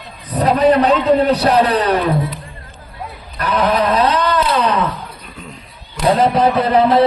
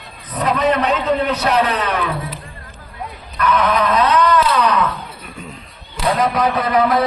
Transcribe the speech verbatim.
సమయం ఐదు నిమిషాలు. ఆహా